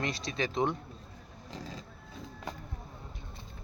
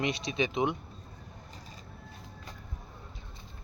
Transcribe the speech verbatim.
মিষ্টি তেঁতুল।